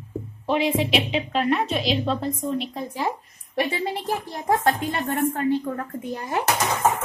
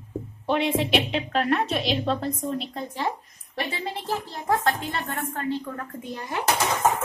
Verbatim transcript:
और ऐसे tape tape करना जो एयर बबल्स वो निकल जाए। और इधर मैंने क्या किया था, पतीला गर्म करने को रख दिया है।